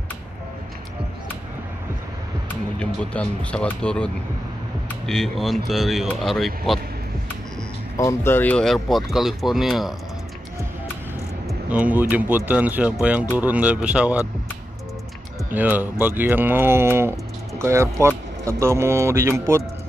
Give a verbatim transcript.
Jemputan pesawat turun di Ontario Airport, Ontario Airport, California. Nunggu jemputan siapa yang turun dari pesawat. Ya, bagi yang mau ke airport atau mau dijemput,